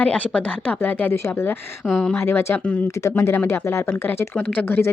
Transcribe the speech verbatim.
असे पदार्थ आपल्याला त्या दिवशी आपल्याला महादेवाच्या तिथं मंदिरामध्ये आपल्याला अर्पण करायचे आहेत किंवा तुमच्या घरी जरी